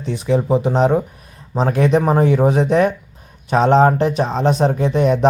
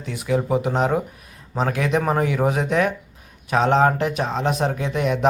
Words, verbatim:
తీసుకెళ్ళిపోతున్నారు. మనకైతే మనం ఈరోజైతే చాలా అంటే చాలా సరుకు అయితే వేద్దాం